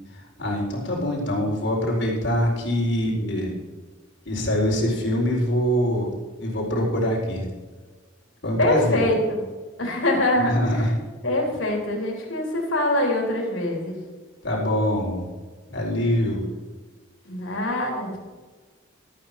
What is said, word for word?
Ah, então tá bom então. Eu vou aproveitar que, que saiu esse filme e vou, e vou procurar aqui. Foi um prazer. Perfeito. Perfeito. A gente que se fala aí outras vezes. Tá bom. Valeu. Nada.